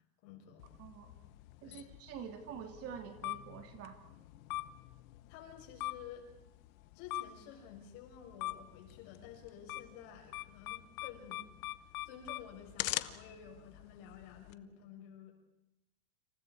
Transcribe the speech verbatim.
工作。哦，就是就是你的父母希望你回国是吧？他们其实之前是很希望我回去的，但是现在可能更尊重我的想法，我也有和他们聊一聊，他们他们就